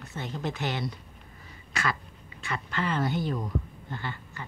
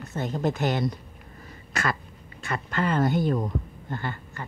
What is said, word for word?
ใส่เข้าไปแทนขัดขัดผ้ามาให้อยู่นะคะขัด